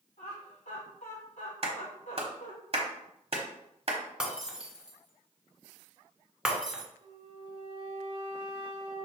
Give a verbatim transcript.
(no speech)